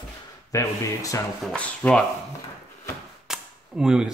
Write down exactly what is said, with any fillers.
that would be external force. Right. We